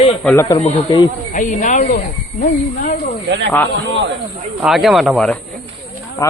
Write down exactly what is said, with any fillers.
લકર બધું કે આ કેમ આટા મારે?